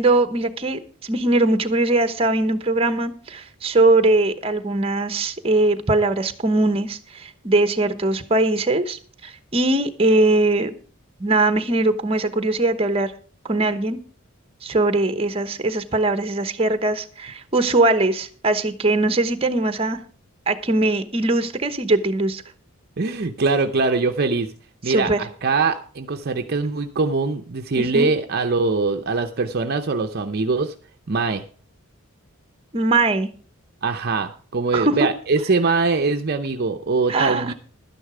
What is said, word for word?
No, mira que me generó mucha curiosidad, estaba viendo un programa sobre algunas eh, palabras comunes de ciertos países y eh, nada, me generó como esa curiosidad de hablar con alguien sobre esas, esas palabras, esas jergas usuales. Así que no sé si te animas a, a que me ilustres y yo te ilustro. Claro, claro, yo feliz. Mira, Súper. acá en Costa Rica es muy común Ujú. decirle a los, a las personas o a los amigos mae. Mae. Ajá, como de, vea, ese mae es mi amigo o tal día.